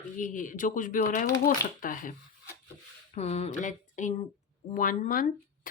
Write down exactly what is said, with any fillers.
ये जो कुछ भी हो रहा है वो हो सकता है। Late in one month